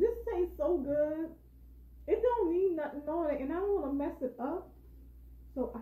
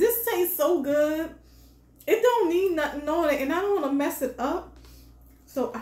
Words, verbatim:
This tastes so good. It don't need nothing on it, and I don't want to mess it up. So I